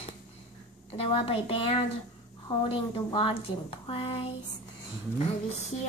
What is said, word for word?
the rubber band holding the rods in place. Mm-hmm. And here